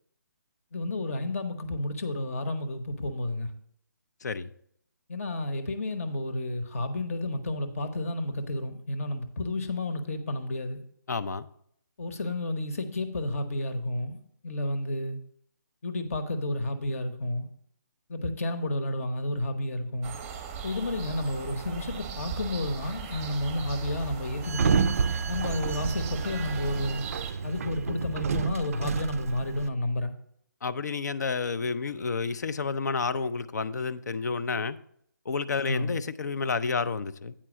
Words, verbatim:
இது வந்து ஒரு ஐந்தாம் வகுப்பு முடிச்சு ஒரு ஆறாம் வகுப்பு போம்போதுங்க. சரி. ஏன்னா, எப்பயுமே நம்ம ஒரு ஹாபின்றது மத்தவங்கள பார்த்து தான் நம்ம கத்துக்கிறோம். ஏன்னா, நம்ம புது விஷயமா ஒண்ணு கிரியேட் பண்ண முடியாது. ஆமா. ஒரு சிலவங்க வந்து இசை கேட்பது ஹாபியா இருக்கும். இல்ல வந்து யூடியூப் பார்க்கறது ஒரு ஹாபியா இருக்கும். சில பேர் கேரம் போர்டு விளையாடுவாங்க. அது ஒரு ஹாபியா இருக்கும். ஸோ இது மாரிங்க நம்ம ஒரு சில விஷயத்த பார்க்கும்போது தான் அ நம்ம வந்து ஹாபியா நம்ம ஏத்துக்க முடியும். நம்ம அது ஒரு ஆசைப்பட்டு நம்ம ஒரு அதுக்கு ஒரு பிடித்த மாரி போனா, அது ஒரு ஹாபியா நம்மளுக்கு மாறிடும்னு நான் நம்புறேன். அப்படி நீங்க அந்த வி மியூ அ இசை சம்மந்தமான ஆர்வம் உங்களுக்கு வந்ததுன்னு தெரிஞ்ச உடனே, உங்களுக்கு அதில ஆ. எந்த இசைக்கருவி மேல அதிக ஆர்வம் வந்துச்சு?